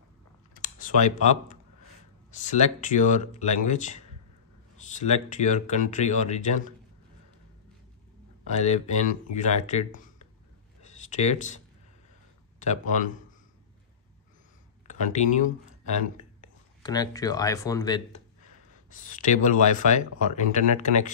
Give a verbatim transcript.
swipe up, select your language, select your country or region. I live in United States. Tap on continue and connect your iPhone with stable Wi-Fi or internet connection.